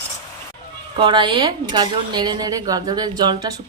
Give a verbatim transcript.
কড়াইয়ে গাজর নেড়ে নেড়ে গাজরের জলটা